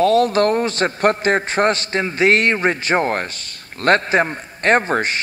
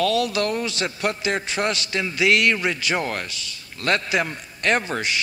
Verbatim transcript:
All those that put their trust in thee rejoice. Let them ever